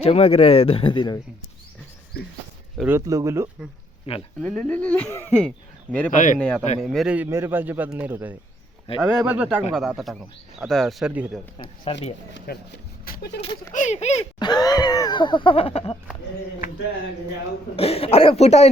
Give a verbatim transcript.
चमक रहे दोनों दिनों में। रोतलू गुल्लू ले ले ले ले मेरे पास नहीं आता, मेरे मेरे पास जो पता नहीं रोता है। अबे बस बस टाकू का आता टाकू आता सर्दी होती है, सर्दी है चल अरे फुटा